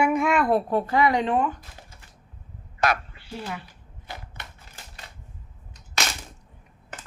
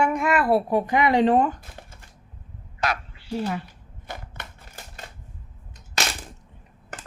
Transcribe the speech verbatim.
ตั้งห้าหกหกห้าเลยเนาะครับนี่ค่ะ